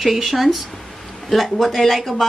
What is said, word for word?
illustrations. What I like about